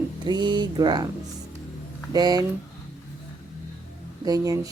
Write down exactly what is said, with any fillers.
three grams. Then, ganyan